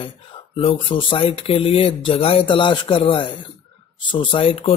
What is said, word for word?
लोग सुसाइड के लिए जगह तलाश कर रहा है, सुसाइड को